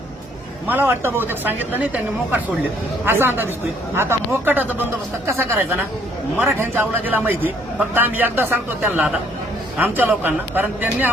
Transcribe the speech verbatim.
मला वाटतं बहुतेक सांगितलं नाही त्यांनी मोकाट सोडले असा अंदाज दिसतोय. आता मोकाटाचा बंदोबस्त कसा करायचा ना मराठ्यांच्या अवलादीला माहिती. फक्त आम्ही एकदा सांगतो त्यांना आता आमच्या लोकांना, कारण त्यांनी